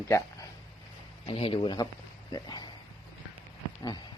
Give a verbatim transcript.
จะให้ดูนะครับ